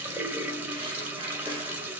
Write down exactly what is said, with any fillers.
(no speech)